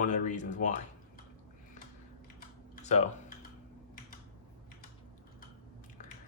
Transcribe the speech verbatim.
one of the reasons why. So